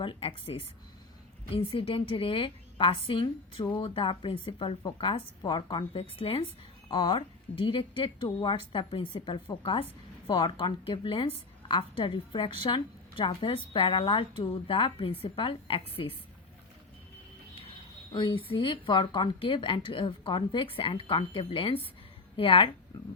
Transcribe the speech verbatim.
axis. Incident ray passing through the principal focus for convex lens or directed towards the principal focus for concave lens after refraction travels parallel to the principal axis. We see for concave and uh, convex and concave lens here